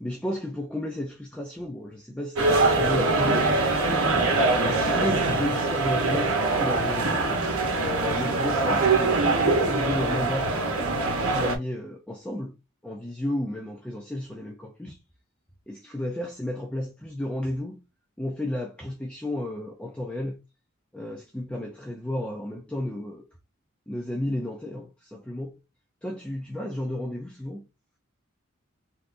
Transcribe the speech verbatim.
Mais je pense que pour combler cette frustration, bon, je sais pas si c'est travailler ensemble, en visio ou même en présentiel sur les mêmes campus. Et ce qu'il faudrait faire, c'est mettre en place plus de rendez-vous où on fait de la prospection euh, en temps réel, euh, ce qui nous permettrait de voir euh, en même temps nos, nos amis les Nantais, hein, tout simplement. Toi, tu, tu vas à ce genre de rendez-vous souvent?